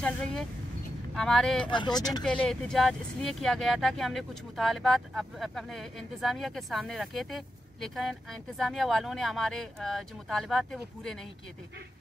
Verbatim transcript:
चल रही है। हमारे दो दिन पहले एहतजाज इसलिए किया गया था कि हमने कुछ मुतालबात अपने इंतज़ामिया के सामने रखे थे, लेकिन इंतज़ामिया वालों ने हमारे जो मुतालबात थे वो पूरे नहीं किए थे।